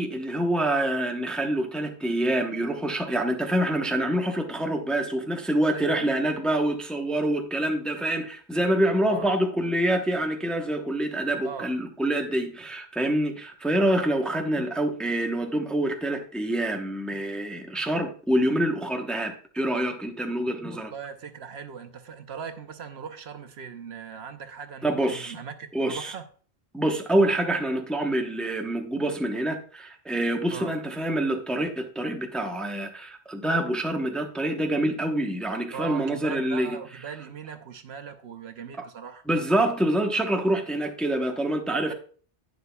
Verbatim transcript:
اللي هو نخلّه تلات أيام يروحوا ش يعني أنت فاهم إحنا مش هنعملوا حفلة تخرُّج بس، وفي نفس الوقت رحلة هناك بقى ويتصوّروا والكلام ده فاهم، زي ما بيعملوها في بعض الكليات يعني كده زي كلية آداب والك آه. الكليات دي فاهمني، فإيه رأيك لو خدنا الأو آآ نودّيهم أول تلات أيام آه، شرم واليومين الأخر دهب، إيه رأيك أنت من وجهة نظرك؟ والله فكرة حلوة. انت ف... انت رأيك مثلا نروح شرم فين؟ آه، عندك حاجة طب ن- بُص، اماكن بُص نروحها؟ بص اول حاجه احنا هنطلع من ال- من الجو باص من هنا. آه، بص بقى اه. انت فاهم اللي الطريق الطريق بتاع آه، دهب وشرم ده الطريق ده جميل قوي يعني كفايه اه، المناظر جبال اللي بقى وجبال يمينك وشمالك وبيبقى جميل بصراحة. بالظبط بالظبط شكلك رحت هناك كده بقى طالما انت عارف